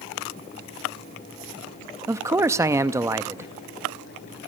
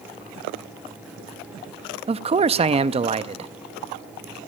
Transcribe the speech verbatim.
Of course I am delighted.